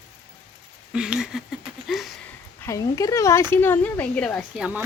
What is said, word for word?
ഭയങ്കര വാശി എന്ന് പറഞ്ഞാൽ ഭയങ്കര വാശി. അമ്മ